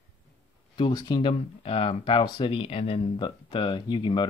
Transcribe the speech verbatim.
Duelist Kingdom, um, Battle City, and then the, the Yugi Muto